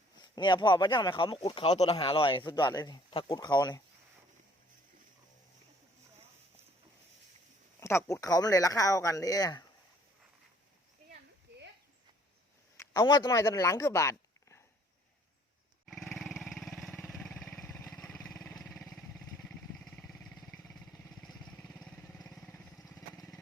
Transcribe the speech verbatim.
เนี่ยพ่อมาย่างไปเขามากุดเขาตัวละหาลอยสุดยอดเลยถ้ากุดเขาเนี่ยถ้ากุดเขามันเลยราคาเท่ากันดิเอาว่าตัวหน่อยตัวหลังคือบาท